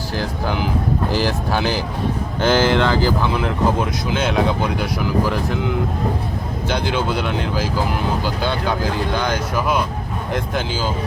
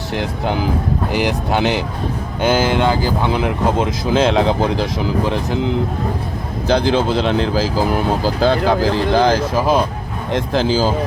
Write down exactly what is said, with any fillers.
সে স্থান এই স্থানে এর আগে ভাঙনের খবর শুনে এলাকা পরিদর্শন করেছেন জাজিরা উপজেলা নির্বাহী কর্মকর্তা কাবেরী রায় সহ স্থানীয়